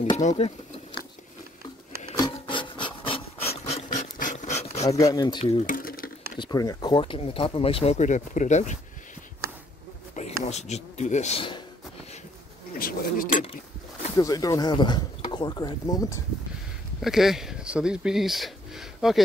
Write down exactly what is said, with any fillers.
The smoker. I've gotten into just putting a cork in the top of my smoker to put it out, but you can also just do this, which is what I just did because I don't have a cork right at the moment. Okay, so these bees, okay.